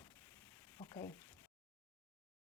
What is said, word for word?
Ok.